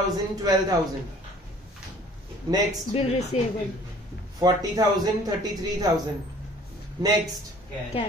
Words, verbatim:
thousand, twelve thousand. Next. Bill receivable. forty thousand, thirty-three thousand. Next. Cash.